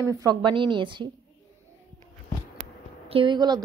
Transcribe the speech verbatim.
আমি ফ্রক বানিয়ে নিয়েছি। কেউ এগুলো